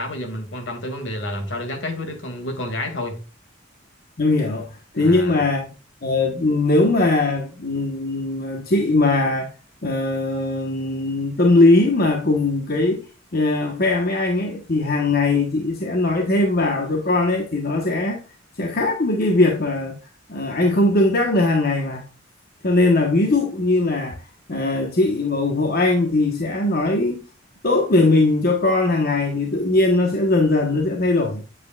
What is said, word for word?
Bây giờ mình quan tâm tới vấn đề là làm sao để gắn kết với đứa con với con gái thôi. Tôi hiểu. Thế nhưng À. mà, ờ, nếu mà, ừm, ờ, chị mà, ờ, tâm lý mà cùng cái, ờ, phe với anh ấy, thì hàng ngày chị sẽ nói thêm vào cho con ấy, thì nó sẽ sẽ khác với cái việc là, ờ, anh không tương tác được hàng ngày mà. Cho nên là ví dụ như là, ờ, chị mà ủng hộ anh thì sẽ nói tốt về mình cho con hàng ngày, thì tự nhiên nó sẽ dần dần nó sẽ thay đổi.